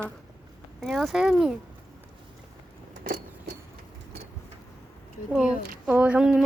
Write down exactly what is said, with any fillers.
안녕하세요, 형님. 어, 어, 형님.